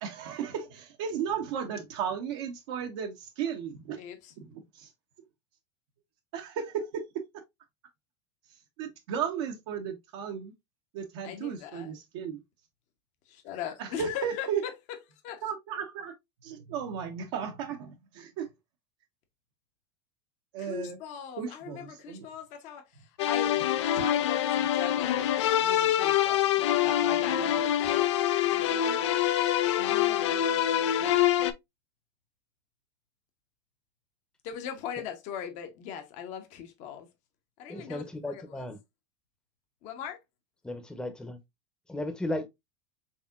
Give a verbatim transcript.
It's not for the tongue, it's for the skin. Lips. The gum is for the tongue. The tattoo is for the skin. Shut up. Oh my god. Koosh balls. Uh, I remember balls. Koosh balls. That's how I. I, I there was no point in that story, but yes, I love koosh balls. I don't even know. It's never too late to learn. What, Mark? It's never too late to learn. It's never too late.